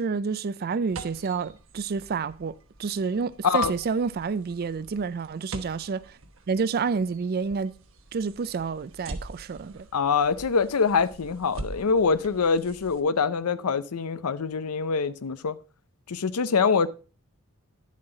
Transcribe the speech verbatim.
是就是法语学校，就是法国，就是用在学校用法语毕业的，基本上就是只要是研究生二年级毕业，应该就是不需要再考试了。对啊，这个这个还挺好的，因为我这个就是我打算再考一次英语考试，就是因为怎么说，就是之前我